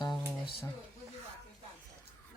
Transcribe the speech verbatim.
Ось.